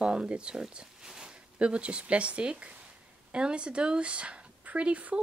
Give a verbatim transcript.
van dit soort bubbeltjes plastic. En dan is de doos pretty full.